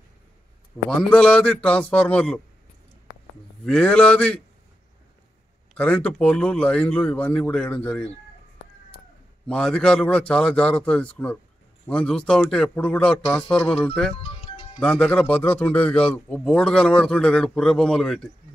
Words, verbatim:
వందలాది ట్రాన్స్ఫార్మర్లు, వేలాది కరెంటు పోల్లు, లైన్లు ఇవన్నీ కూడా వేయడం జరిగింది. మా అధికారులు కూడా చాలా జాగ్రత్తగా తీసుకున్నారు. మనం చూస్తూ ఉంటే ఎప్పుడు కూడా ట్రాన్స్ఫార్మర్ ఉంటే దాని దగ్గర భద్రత ఉండేది కాదు. ఓ బోర్డు కనబడుతుండే రెండు పుర్రె బొమ్మలు పెట్టి.